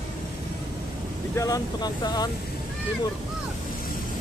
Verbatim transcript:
di Jalan Pengangsaan Timur.